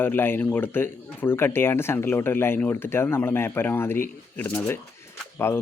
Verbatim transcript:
ഒരു ലൈനും കൊടുത്ത് ഫുൾ കട്ട് ചെയ്യാണ്ട് സെൻറ്ററിലോട്ട് ഒരു ലൈൻ കൊടുത്തിട്ടാണ് നമ്മൾ മേപ്പര മാതിരി ഇടുന്നത്. അപ്പോൾ അത്